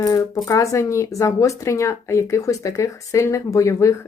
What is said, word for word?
показані загострення якихось таких сильних бойових